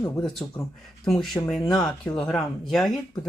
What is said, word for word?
буде цукром, тому що ми на кілограм ягід будемо